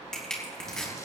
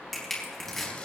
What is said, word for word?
(no speech)